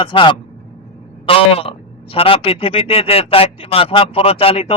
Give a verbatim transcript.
মাযহাব। তো সারা পৃথিবীতে যে চারটি মাযহাব প্রচালিত